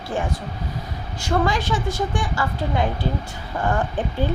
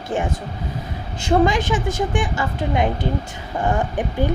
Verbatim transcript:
কে আছো। সময়ের সাথে সাথে আফটার নাইনটিন্থ এপ্রিল